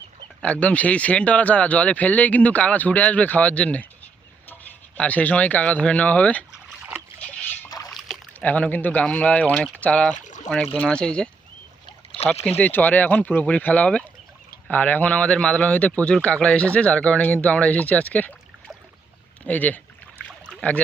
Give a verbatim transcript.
একদম সেই সেন্টওয়ালা চারা, জলে ফেললেই কিন্তু কাঁকড়া ছুটে আসবে খাওয়ার জন্যে, আর সেই সময় কাঁকড়া ধরে নেওয়া হবে। এখনও কিন্তু গামলায় অনেক চারা, অনেক দোনা আছে, এই যে সব কিন্তু এই চরে এখন পুরোপুরি ফেলা হবে। আর এখন আমাদের মাদলা নদীতে প্রচুর কাঁকড়া এসেছে, যার কারণে কিন্তু আমরা এসেছি আজকে। এই যে